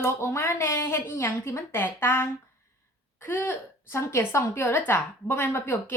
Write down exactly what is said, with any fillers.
ลกออกมาแน่เฮ็ดอีหยังที่มันแตกต่างคือสังเกตส่องเปรี้ยวแล้วจ้ะบ่แม่นว่าเปรี้ยว